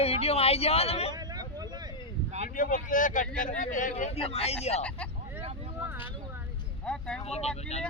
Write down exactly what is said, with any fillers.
video માં આવી જાવ તમે વિડિયો બોક્સ કટ કરી વિડિયો માં આવી જાવ હા કઈ બોલ બાકી લે